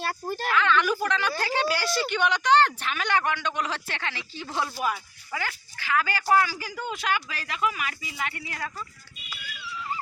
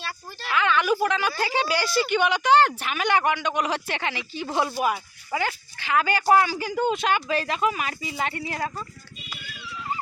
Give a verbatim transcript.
আর আলু পোড়ানোর থেকে বেশি কি বলতো ঝামেলা গন্ডগোল হচ্ছে এখানে, কি বলবো আর, মানে খাবে কম কিন্তু সব এই দেখো মারপিট লাঠি নিয়ে দেখো।